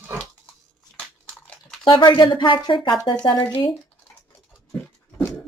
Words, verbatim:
So I've already done the pack trick, got this energy.